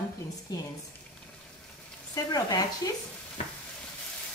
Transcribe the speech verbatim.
dumpling skins. Several batches